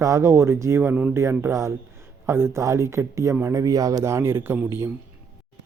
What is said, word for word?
நமக்காக ஒரு ஜீவன் உண்டு என்றால் அது தாலி கட்டிய மனைவியாக தான் இருக்க முடியும்.